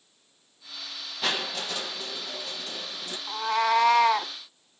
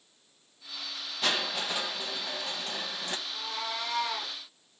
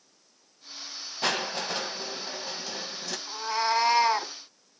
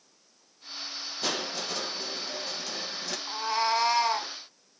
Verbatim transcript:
(no speech)